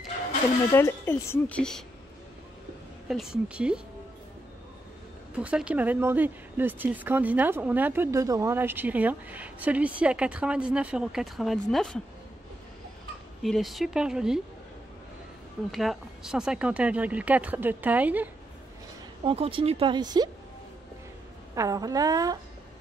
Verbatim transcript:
C'est le modèle Helsinki. Helsinki. Pour celles qui m'avaient demandé le style scandinave, on est un peu dedans, hein, là je dis rien. Celui-ci à quatre-vingt-dix-neuf euros quatre-vingt-dix-neuf. Il est super joli. Donc là, cent cinquante et un virgule quatre de taille. On continue par ici. Alors là,